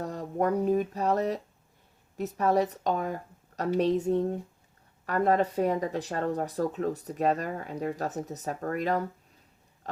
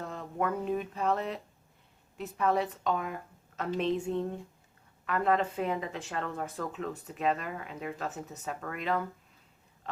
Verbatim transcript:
uh, Warm Nude palette. These palettes are amazing. I'm not a fan that the shadows are so close together and there's nothing to separate them.